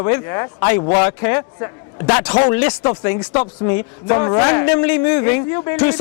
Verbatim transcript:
with. Yes. I work here. Sir. That whole list of things stops me from no, randomly moving to